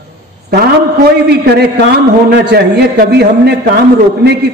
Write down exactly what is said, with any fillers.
काम कोई भी करे, काम होना चाहिए। कभी हमने काम रोकने की